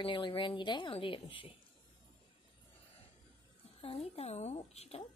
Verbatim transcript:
Nearly ran you down, didn't she? Honey, don't. She don't